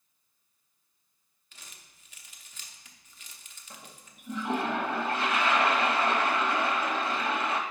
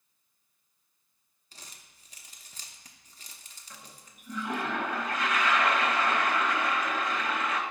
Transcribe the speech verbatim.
(no speech)